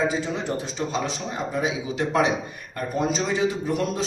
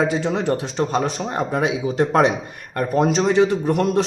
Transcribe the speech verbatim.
কার্যের জন্য যথেষ্ট ভালো সময়, আপনারা এগোতে পারেন। আর পঞ্চমে যেহেতু গ্রহণ দোষ